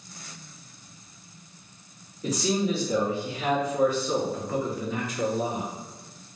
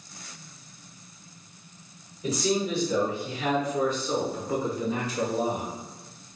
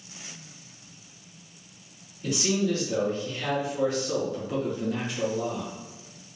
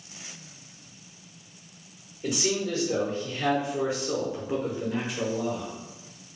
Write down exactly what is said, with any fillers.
It seemed as though he had for a soul the book of the natural law.